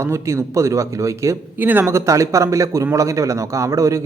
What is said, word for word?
നാനൂറ്റി മുപ്പത് രൂപ കിലോയ്ക്ക്. ഇനി നമുക്ക് തളിപ്പറമ്പിലെ കുരുമുളകിൻ്റെ വില നോക്കാം. അവിടെ ഒരു